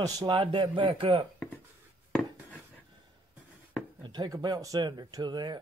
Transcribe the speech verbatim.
Slide that back up and take a belt sander to that.